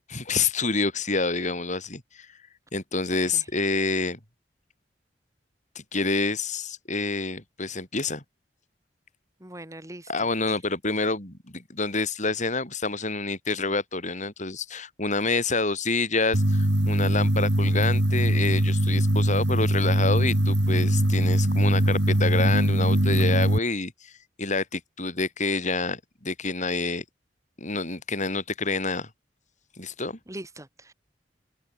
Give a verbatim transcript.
bisturí oxidado, digámoslo así. Entonces, Ok. eh, si quieres, eh, pues empieza. Bueno, Ah, listo. bueno, no, pero primero, di- ¿dónde es la escena? Pues estamos en un interrogatorio, ¿no? Entonces, una mesa, dos sillas, una lámpara colgante, eh, yo estoy esposado pero relajado y tú pues tienes como una carpeta grande, una botella de agua y, y la actitud de que ya, de que nadie, no, que nadie no te cree nada. ¿Listo? Listo.